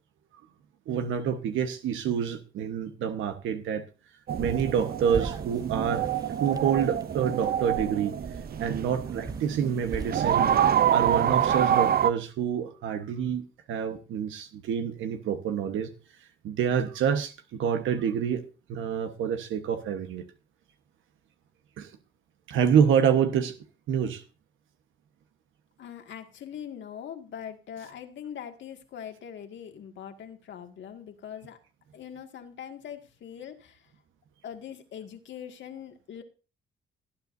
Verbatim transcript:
one of the biggest issues in the market, that many doctors who are who hold a doctor degree and not practicing me- medicine are one of such doctors who hardly have means gained any proper knowledge. They are just got a degree uh, for the sake of having it. Have you heard about this news? Uh, actually, no, but uh, I think that is quite a very important problem because, uh, you know, sometimes I feel uh, this education